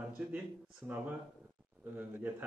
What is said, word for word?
Yabancı dil sınavı e, yeterli